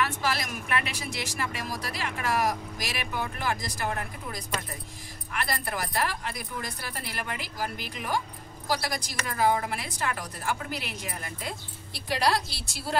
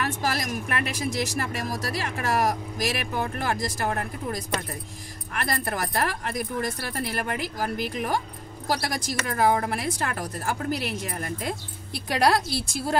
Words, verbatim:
Transplantation చేసినప్పుడు ఏమవుతుంది, అక్కడ వేరే పాట్లో అడ్జస్ట్ అవ్వడానికి టూ డేస్ పడుతుంది. దాని తర్వాత అది టూ డేస్ తర్వాత నిలబడి వన్ వీక్లో కొత్తగా చిగురు రావడం అనేది స్టార్ట్ అవుతుంది. అప్పుడు మీరు ఏం చేయాలంటే ఇక్కడ ఈ చిగురు